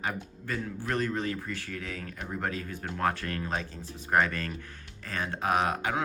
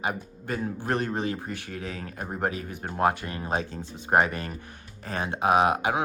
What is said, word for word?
I've been really, really appreciating everybody who's been watching, liking, subscribing, and uh, I don't